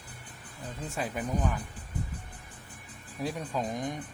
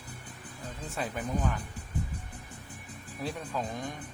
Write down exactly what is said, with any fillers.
เพิ่งใส่ไปเมื่อวานอันนี้เป็นของ